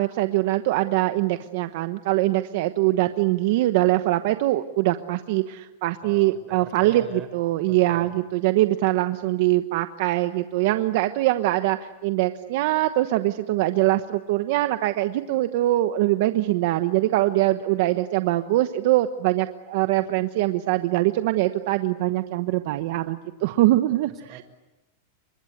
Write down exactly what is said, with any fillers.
website jurnal itu ada indeksnya kan. Kalau indeksnya itu udah tinggi, udah level apa itu udah pasti pasti, Oh, udah eee, percaya valid ya? gitu. Iya Betul. gitu, jadi bisa langsung dipakai gitu. Yang enggak itu yang enggak ada indeksnya, terus habis itu enggak jelas strukturnya, nah kayak kayak gitu, itu lebih baik dihindari. Jadi kalau dia udah indeksnya bagus, itu banyak, eee, referensi yang bisa digali, cuman ya itu tadi, banyak yang berbayar gitu.